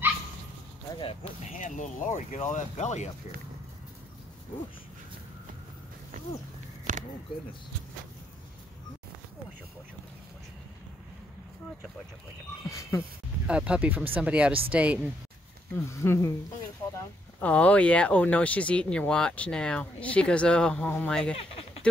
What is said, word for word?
I gotta put my hand a little lower to get all that belly up here. Oof. Oof. Oh goodness. A puppy from somebody out of state, and I'm gonna fall down. Oh yeah. Oh no, she's eating your watch now. She goes, oh, oh my god.